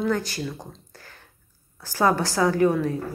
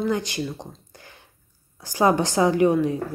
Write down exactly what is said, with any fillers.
начинку. Слабосоленый